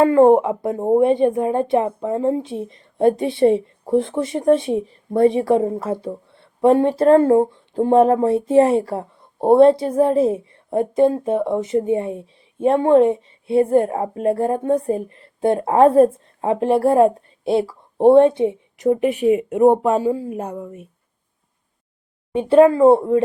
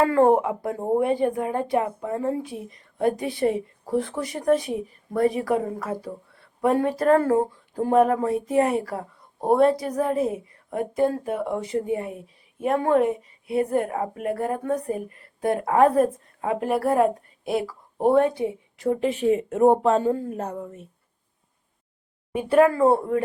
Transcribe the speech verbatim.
आपण ओव्याच्या झाडाच्या पानांची अतिशय खुसखुशीत अशी भजी करून खातो. पण मित्रांनो, तुम्हाला माहिती आहे का, ओव्याचे झाड हे अत्यंत औषधी आहे. यामुळे हे जर आपल्या घरात नसेल तर आजच आपल्या घरात एक ओव्याचे छोटेसे रोप आणून लावावे. मित्रांनो,